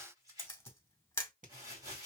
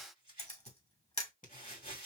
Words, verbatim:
(no speech)